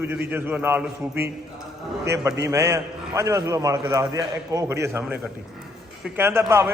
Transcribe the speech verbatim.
ਤੀਜੇ ਸੂਆ ਨਾਲ ਨੂੰ ਸੂਪੀ ਤੇ ਵੱਡੀ ਮੈਂ ਆ। ਪੰਜਵਾਂ ਸੂਆ ਮਾਲਕ ਦੱਸਦੇ ਆ। ਇੱਕ ਉਹ ਖੜੀ ਆ ਸਾਹਮਣੇ ਕੱਟੀ ਵੀ ਕਹਿੰਦਾ ਭਾਵੇਂ